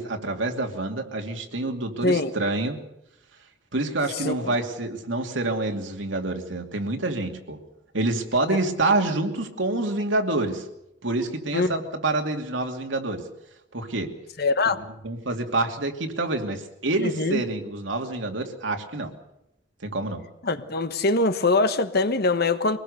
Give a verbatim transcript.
através da Wanda, a gente tem o Doutor Sim. Estranho. Por isso que eu acho Sim. que não, vai ser, não serão eles os Vingadores. Tem muita gente, pô. Eles podem é. estar juntos com os Vingadores. Por isso que tem hum. essa parada aí de novos Vingadores. Por quê? Será? Vão fazer parte da equipe, talvez. Mas eles uhum. serem os novos Vingadores, acho que não. Tem como não. Ah, então, se não for, eu acho até melhor. Mas eu, quando